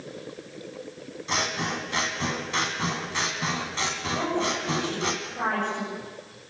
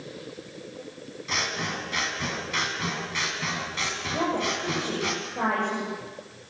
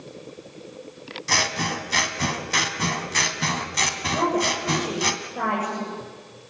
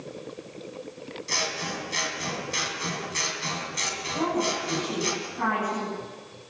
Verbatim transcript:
That's a pretty pricey.